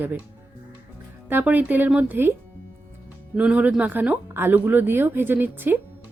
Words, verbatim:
যাবে। তারপর এই তেলের মধ্যেই নুন হলুদ মাখানো আলুগুলো দিয়েও ভেজে নিচ্ছি।